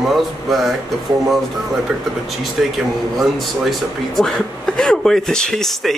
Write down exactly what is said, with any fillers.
Miles back, the four miles down, I picked up a cheesesteak and one slice of pizza. Wait, the cheesesteak.